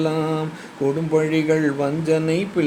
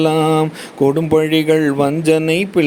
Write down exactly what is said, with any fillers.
கொடும்பழிகள் வஞ்சனை